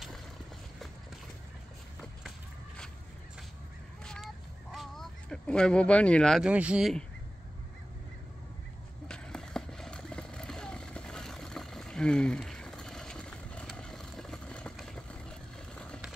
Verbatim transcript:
外婆帮你拿东西。嗯。